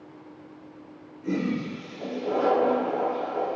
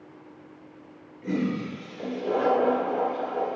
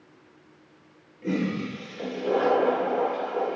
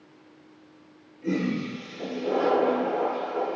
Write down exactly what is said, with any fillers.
(no speech)